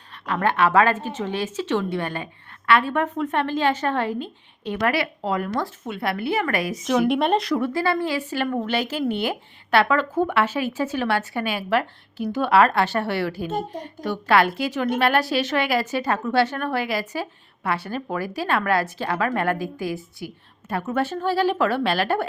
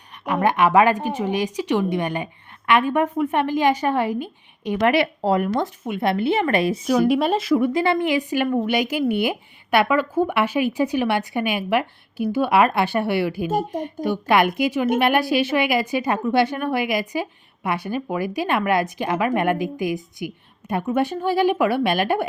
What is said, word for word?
আমরা আবার আজকে চলে এসেছি চণ্ডীমেলায়। আগেবার ফুল ফ্যামিলি আসা হয়নি, এবারে অলমোস্ট ফুল ফ্যামিলি আমরা এসেছি। চণ্ডীমেলার শুরুর দিন আমি এসেছিলাম বুবলাইকে নিয়ে, তারপর খুব আসার ইচ্ছা ছিল মাঝখানে একবার, কিন্তু আর আসা হয়ে ওঠেনি। তো কালকে চণ্ডীমেলা শেষ হয়ে গেছে, ঠাকুর ভাসানো হয়ে গেছে। ভাসানের পরের দিন আমরা আজকে আবার মেলা দেখতে এসেছি। ঠাকুর ভাসান হয়ে গেলে পরও মেলাটা